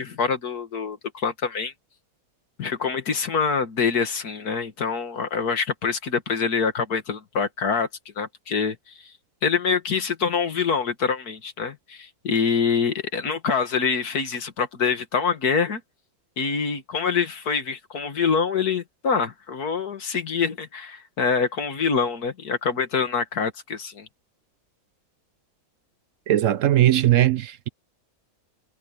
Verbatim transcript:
fora do, do, do clã também ficou muito em cima dele, assim, né? Então, eu acho que é por isso que depois ele acabou entrando pra Akatsuki, né? Porque ele meio que se tornou um vilão, literalmente, né? E no caso, ele fez isso pra poder evitar uma guerra. E como ele foi visto como vilão, ele, tá, eu vou seguir é, como vilão, né? E acabou entrando na Akatsuki, assim. Exatamente, né?